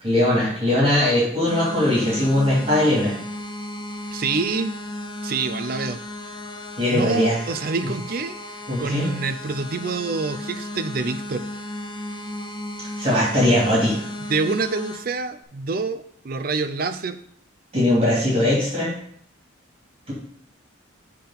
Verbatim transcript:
Leona. Leona, eh, ¿tú no coloriste así como una espada de Leona? Sí, sí, igual la veo. No, ¿sabéis con qué? Con ¿Sí? el prototipo Hextech de Víctor. Se va a estaría Roti. De una te bufea, dos, los rayos láser. Tiene un bracito extra.